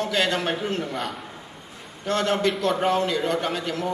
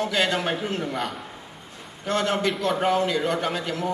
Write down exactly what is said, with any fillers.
แกทำไมครึ่งหนึ่งล่ะแต่ว่าเราบิดกฎเราเนี่ยเราทำให้เต็มโม